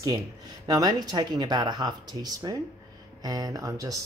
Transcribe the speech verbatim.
skin. Now I'm only taking about a half a teaspoon, and I'm just